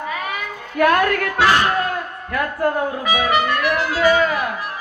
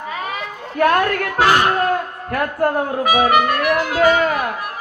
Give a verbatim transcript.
ಯಾರಿಗೆ ಹೆಚ್ಚದವ್ರು ಬರ್ರಿ ಅಂದ್ರೆ